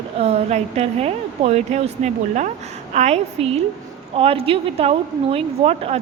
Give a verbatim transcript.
writer है, poet है, उसने बोला, I feel argue without knowing what